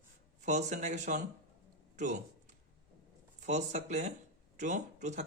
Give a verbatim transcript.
false এর negation true false থাকলে true true